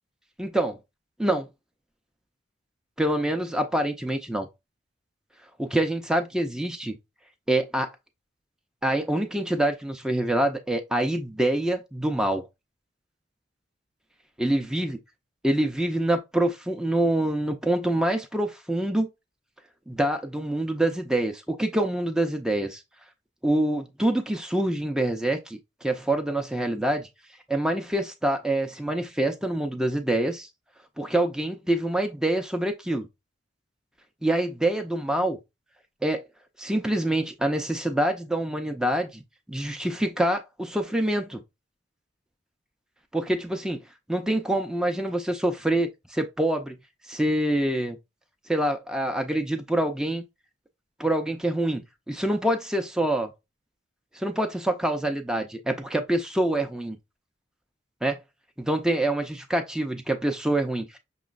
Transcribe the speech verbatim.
Então, não. Pelo menos aparentemente não. O que a gente sabe que existe é a, a única entidade que nos foi revelada é a ideia do mal. Ele vive, ele vive na profu- no, no ponto mais profundo da, do mundo das ideias. O que, que é o mundo das ideias? O, tudo que surge em Berserk, que é fora da nossa realidade, é manifestar, é, se manifesta no mundo das ideias, porque alguém teve uma ideia sobre aquilo. E a ideia do mal é simplesmente a necessidade da humanidade de justificar o sofrimento. Porque, tipo assim, não tem como... Imagina você sofrer, ser pobre, ser, sei lá, agredido por alguém, por alguém que é ruim. Isso não pode ser só... Isso não pode ser só causalidade. É porque a pessoa é ruim, né? Então tem, é uma justificativa de que a pessoa é ruim.